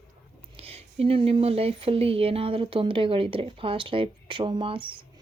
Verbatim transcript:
ಇನ್ನು ನಿಮ್ಮ ಲೈಫಲ್ಲಿ ಏನಾದರೂ ತೊಂದರೆಗಳಿದ್ರೆ, ಪಾಸ್ಟ್ ಲೈಫ್ ಟ್ರೋಮಾಸ್